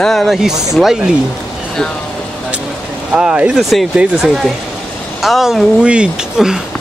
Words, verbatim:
Nah, nah, he's slightly. No. Ah, it's the same thing. It's the same thing. I'm weak.